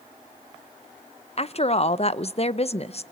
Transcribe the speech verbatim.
After all, that was their business.